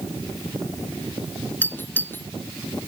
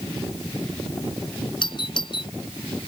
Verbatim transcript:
(no speech)